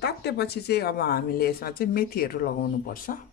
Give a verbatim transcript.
तातेपछि चाहिँ अब हामीले यसमा चाहिँ मेथीहरू लगाउनु पर्छ।